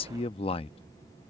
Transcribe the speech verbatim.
sea of light.